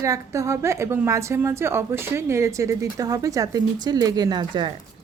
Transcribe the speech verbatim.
রাখতে হবে এবং মাঝে মাঝে অবশ্যই নেড়ে চেড়ে দিতে হবে যাতে নিচে লেগে না যায়।